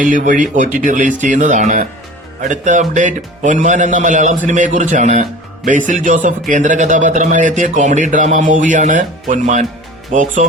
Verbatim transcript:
Live വഴി O T T release ചെയ്യുന്നതാണ്. അടുത്ത അപ്ഡേറ്റ് പൊന്മാൻ എന്ന മലയാളം സിനിമയെക്കുറിച്ചാണ്. ബേസിൽ ജോസഫ് കേന്ദ്ര കഥാപാത്രമായി എത്തിയ കോമഡി ഡ്രാമ മൂവിയാണ് പൊന്മാൻ. ബോക്സ്